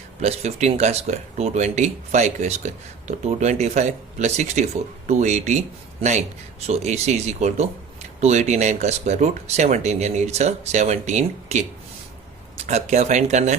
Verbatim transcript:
Plus fifteen का square to twenty five का square, तो to twenty five plus sixty four to eighty nine. So A C is equal to to eighty nine का square root seventeen, यानी it's a seventeen के. अब क्या find करना है,